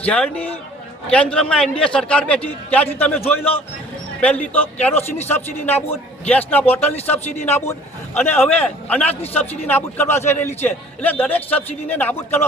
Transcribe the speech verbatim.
જ્યારની કેન્દ્રમાં એનડીએ સરકાર બેઠી ત્યાંથી તમે જોઈ લો, પહેલી તો કેરોસીનની સબસિડી નાબૂદ, ગેસના બોટલની સબસિડી નાબૂદ અને હવે અનાજની સબસિડી નાબૂદ કરવા જઈ રહેલી છે. એટલે દરેક સબસિડીને નાબૂદ કરવા